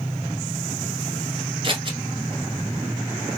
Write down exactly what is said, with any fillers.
(no speech)